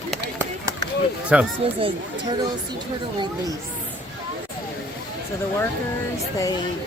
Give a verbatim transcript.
So this was a turtle, sea turtle release. So the workers, they